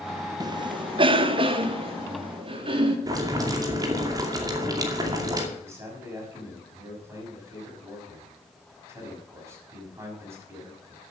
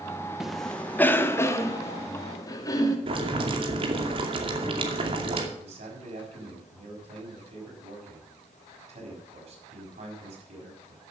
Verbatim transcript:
Saturday afternoon, we were playing the favorite board game, Teddy of course, being prime place theater.